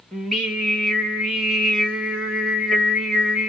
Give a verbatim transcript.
(no speech)